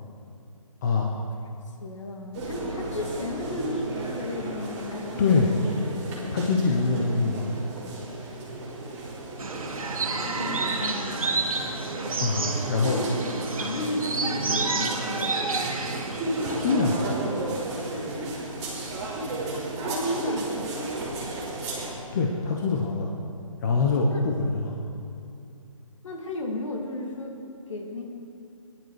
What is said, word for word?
啊，斜了。它之前不就是一条在那边？对，它就一直在那边。啊，然后。对，他租的房子，然后他就不回去了。那他有没有就是说给那